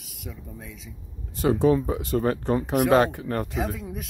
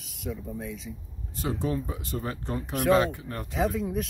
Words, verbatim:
sort of amazing. So going, so coming so back now to having the... this